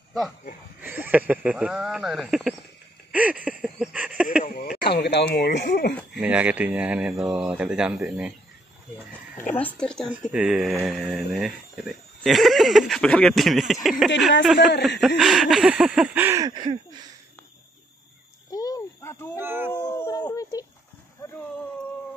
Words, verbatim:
Tuh. Mana ini? Kamu ketawa mulu. Nih ya kedinya ini tuh, cantik-cantik nih. Pakai masker cantik. Iya, nih. Bukan kedi nih. Jadi masker. Aduh. Aduh.